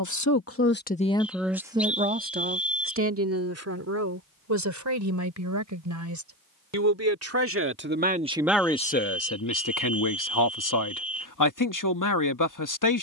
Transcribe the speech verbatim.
So close to the emperors that Rostov, standing in the front row, was afraid he might be recognized. "You will be a treasure to the man she marries, sir," said Mister Kenwigs, half aside. "I think she'll marry above her station."